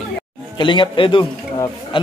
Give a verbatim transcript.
Kalingap Edu, uh, ano